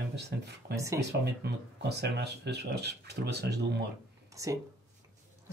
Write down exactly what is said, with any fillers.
É bastante frequente, sim, principalmente no que concerne às, às perturbações do humor. Sim.